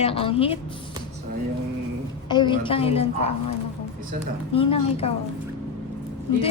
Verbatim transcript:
Sayang ang hits. Sayang. Ay, wait lang. Ilan pa ang ano ko? Isa lang. Ninang ikaw. Hindi.